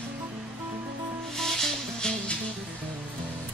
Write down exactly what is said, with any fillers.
(no speech)